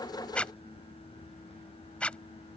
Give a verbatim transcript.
(no speech)